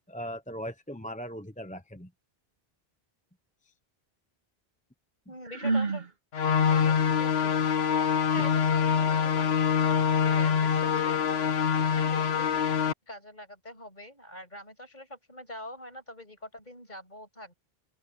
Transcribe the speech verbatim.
আ তার ওয়াইফকে মারার অধিকার রাখে না। হুম, বিষয়টা আসলে কাজে লাগাতে হবে। আর গ্রামে তো আসলে সবসময় যাওয়াও হয় না। তবে যে কটা দিন যাবো থাক